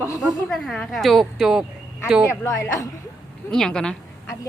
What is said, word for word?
บ่มีปัญหาค่ะจุกจุกจุกเรียบร้อยแล้วนี่อย่างก่อนนะ